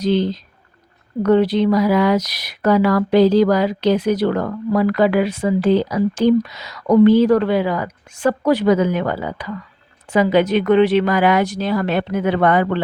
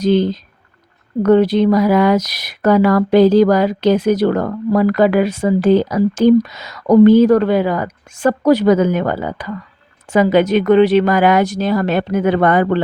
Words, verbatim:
जी गुरुजी महाराज का नाम पहली बार कैसे जुड़ा, मन का डर, संदेह, अंतिम उम्मीद और वह रात सब कुछ बदलने वाला था। संगत जी गुरुजी महाराज ने हमें अपने दरबार बुला